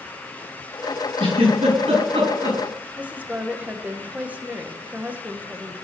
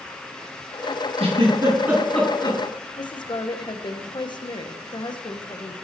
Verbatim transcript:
Missus Barrett had been twice married, her husband having